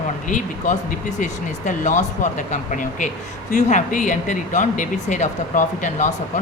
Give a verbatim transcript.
only because depreciation is the loss for the company. Okay, so you have to enter it on debit side of the profit and loss account.